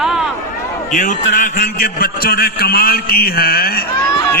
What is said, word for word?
ये उत्तराखंड के बच्चों ने कमाल की है।